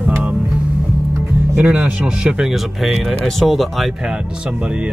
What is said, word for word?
Um, international shipping is a pain. I, I sold an iPad to somebody